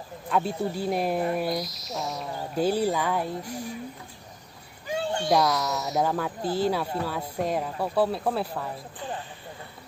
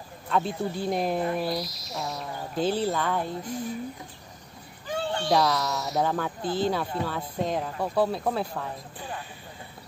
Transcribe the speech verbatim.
abitudine uh, daily life mm-hmm. da, dalla mattina fino a sera, come, come fai?